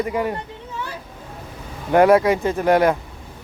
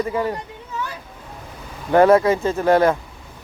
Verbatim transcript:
ਲੈ ਲੈ ਕੰਚੇ ਚ ਲੈ ਲਿਆ।